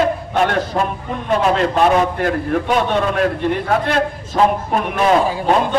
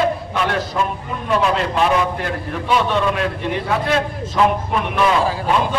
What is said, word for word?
তাহলে সম্পূর্ণভাবে ভারতের যত ধরনের জিনিস আছে সম্পূর্ণ বন্ধ